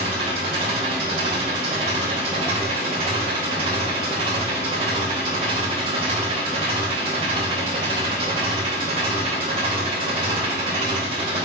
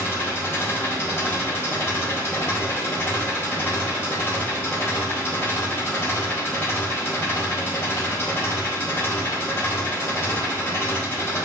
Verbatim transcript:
(no speech)